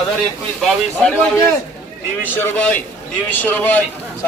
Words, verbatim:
हजार एकवीस बावीस साडे बावीस तेवीसशे रुपये तेवीसशे रुपये